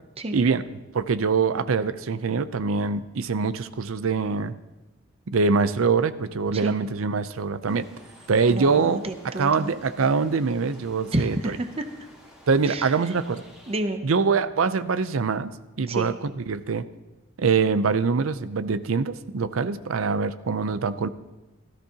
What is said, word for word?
Y Sí. bien, porque yo, a pesar de que soy ingeniero, también hice muchos cursos de, de maestro de obra, y pues yo Sí. legalmente soy maestro de obra también. Entonces No, de yo, acá todo. donde, acá donde me ves, yo sé de todo. Entonces, mira, hagamos una cosa. Dime. Yo voy a, voy a hacer varias llamadas y voy a Sí. conseguirte eh, varios números de de tiendas locales para ver cómo nos va con